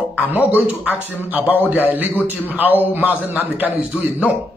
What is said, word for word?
I'm not going to ask him about their illegal team, how Mazi Nnamdi Kanu is doing. No.